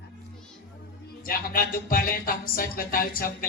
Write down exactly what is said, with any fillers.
जा हमरा दुख पड़ले त हम सच बताऊ छ